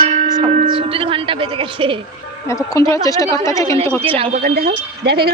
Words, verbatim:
ছুটির ঘন্টা বেজে গেছে, এতক্ষণ ধরে চেষ্টা করতেছে কিন্তু হচ্ছে না।